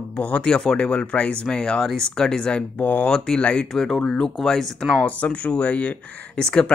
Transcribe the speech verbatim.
बहुत ही affordable price में यार। इसका डिज़ाइन बहुत ही लाइट वेट और लुक वाइज इतना ऑसम शू है ये। इसके